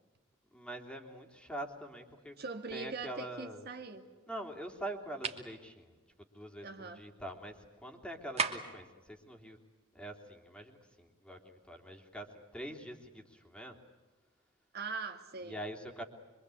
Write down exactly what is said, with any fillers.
Mas é muito chato também porque Te tem obriga a ter que aquela. sair. Não, eu saio com elas direitinho, tipo duas vezes por Aham. dia e tal, mas quando tem aquelas sequências, não sei se no Rio é assim, imagino que sim, igual aqui em Vitória, mas de ficar assim três dias seguidos chovendo, Ah, e sei. aí o seu